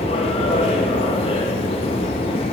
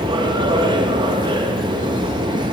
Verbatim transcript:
(no speech)